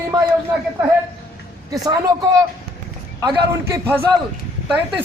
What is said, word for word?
बीमा योजना के तहत किसानों को अगर उनकी फसल तैंतीस